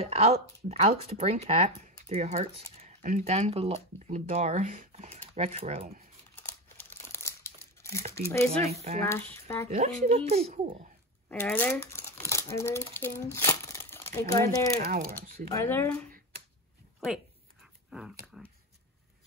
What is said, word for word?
Al Alex DeBrincat, three of hearts, and Dan Vladar, retro. Wait, is there a flashback? It actually looks pretty cool. Wait, are there? Are there things? Like, are there? Are there? Wait. Oh, God.